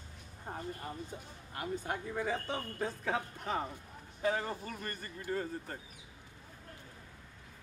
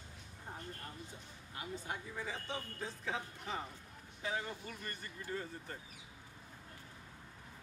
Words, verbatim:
আমি আমি আমি সাকিবের এত ফুটেজ কাটতাম এরকম ফুল মিউজিক ভিডিও যেত